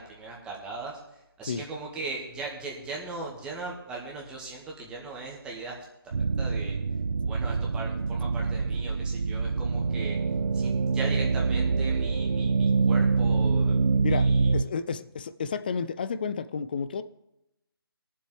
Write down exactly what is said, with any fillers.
primeras cagadas. Así sí. que como que ya, ya, ya no, ya no, al menos yo siento que ya no es esta idea abstracta de, bueno, esto par, forma parte de mí o qué sé yo, es como que sí, ya directamente mi, mi, mi cuerpo... Mira, mi... Es, es, es, exactamente, haz de cuenta, como, como todo